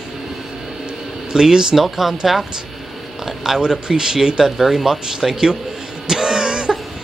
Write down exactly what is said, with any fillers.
Please, no contact. I, I would appreciate that very much. Thank you.